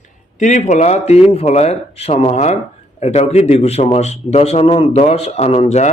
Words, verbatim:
ত্রিফলা তিন ফলার সমাহার, এটাও কি দ্বিগু সমাস। দশ আনন দশ আনন যা